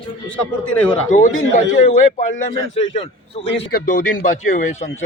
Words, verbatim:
उसका पूर्ति नहीं हो रहा। दो दिन बचे हुए पार्लियामेंट सेशन, इसके दो दिन बचे हुए संसद